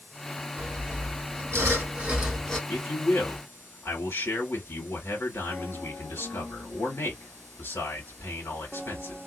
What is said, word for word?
If you will, I will share with you whatever diamonds we can discover or make, besides paying all expenses.